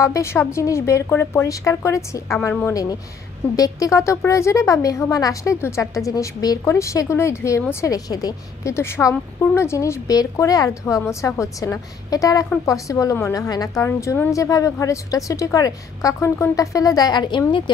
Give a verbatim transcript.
কবে সব জিনিস বের করে পরিষ্কার করেছি আমার মনে নেই। ব্যক্তিগত প্রয়োজনে বা মেহমান আসলে দু চারটা জিনিস বের করে সেগুলোই ধুয়ে মুছে রেখে দিই, কিন্তু সম্পূর্ণ জিনিস বের করে আর ধোয়া মোছা হচ্ছে না। এটা আর এখন পসিবলও মনে হয় না, কারণ জুনুন যেভাবে ঘরে ছুটাছুটি করে, কখন কোনটা ফেলে দেয়, আর এমনিতে